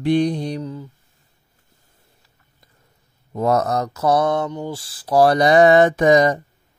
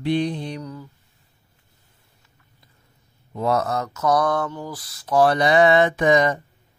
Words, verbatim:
بهم وأقاموا الصلاة